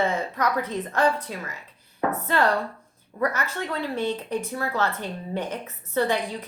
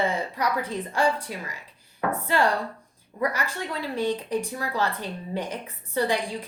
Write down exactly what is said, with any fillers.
the properties of turmeric. So we're actually going to make a turmeric latte mix so that you